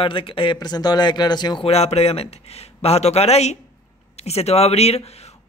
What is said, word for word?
haber eh, presentado la declaración jurada previamente. Vas a tocar ahí y se te va a abrir